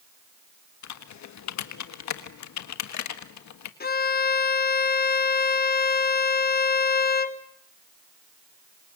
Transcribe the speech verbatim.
(no speech)